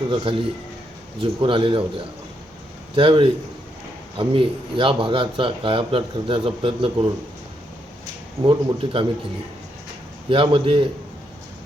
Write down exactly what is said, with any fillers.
खाली जिंकून आलेल्या होत्या। त्यावेळी आम्ही या भागाचा कायापालट करण्याचा प्रयत्न करून मोठमोठी कामे केली। यामध्ये